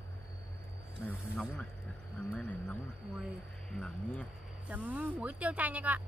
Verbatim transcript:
Này nóng này, ăn mấy này nóng này. Ui. Làm nha. Chấm muối tiêu chanh nha các bạn.